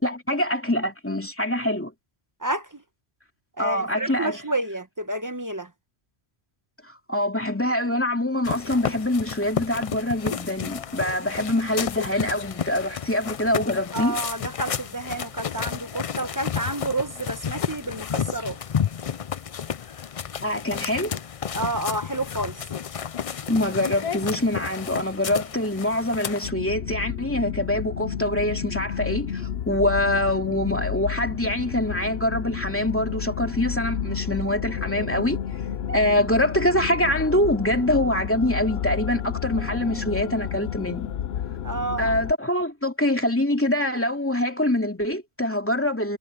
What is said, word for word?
لا، حاجة أكل أكل مش حاجة حلوة. اكل. آه اه، أكل الفراخ أكل. مشوية تبقى جميلة. اه، بحبها قوي، وانا عموما اصلا بحب المشويات بتاعت بره جدا. ب- بحب محل الدهان قوي. رحتيه قبل كده او جربتيه؟ اه دخلت الدهان وكلت عنده كفتة وكلت عنده رز بسمتي بالمكسرات. آه، كان حلو. اه اه حلو خالص. ما جربتهوش من عنده. انا جربت معظم المشويات، يعني كباب وكفته وريش مش عارفه ايه و... و... وحد يعني كان معايا جرب الحمام برضو وشكر فيه، بس انا مش من هواة الحمام قوي. آه جربت كذا حاجه عنده وبجد هو عجبني قوي، تقريبا اكتر محل مشويات انا اكلت منه. اه آه طب خلاص، اوكي، خليني كده لو هاكل من البيت هجرب